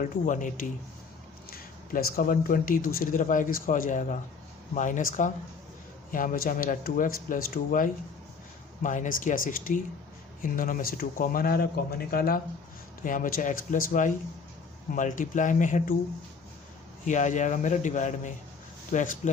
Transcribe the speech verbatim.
to one eighty, plus का one twenty दूसरी तरफ आया किसका हो जाएगा माइनस का, यहाँ बचा मेरा to x plus two Y, minus किया सिक्सटी, इन दोनों में से टू कॉमन आ रहा, कॉमन निकाला तो यहाँ बचा एक्स प्लस वाई, मल्टीप्लाई में है टू, ये आ जाएगा मेरा डिवाइड में, तो एक्स प्लस